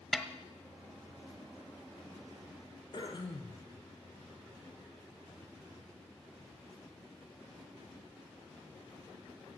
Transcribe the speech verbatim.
(no speech)